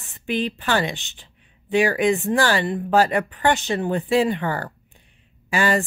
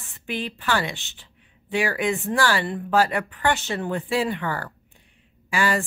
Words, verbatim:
be punished. There is none but oppression within her, as